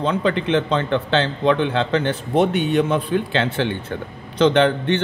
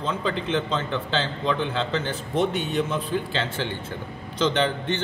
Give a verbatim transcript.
one particular point of time, what will happen is both the E M Fs will cancel each other. So that these